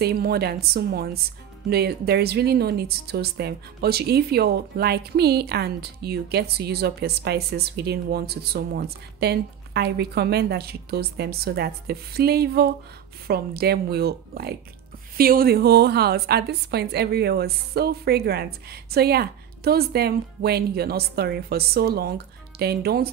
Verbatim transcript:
say more than two months, no, there is really no need to toast them. But if you're like me and you get to use up your spices within one to two months, then I recommend that you toast them so that the flavor from them will like fill the whole house. At this point, everywhere was so fragrant. So yeah, toast them when you're not storing for so long. Then don't